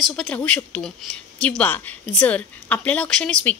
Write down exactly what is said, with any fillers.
सोबत राहू शकतो. किंवा जर आपल्याला अक्षयने स्वीकार